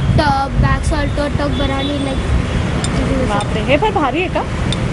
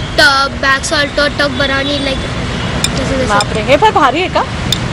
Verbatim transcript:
Tub, bag salt, tub बराणी like. बापरे, हे फार भारी आहे का?